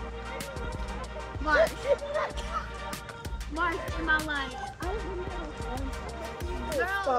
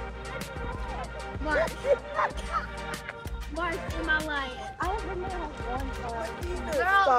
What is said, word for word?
Mark. Mark, am I lying? I was in there like one time. Girl.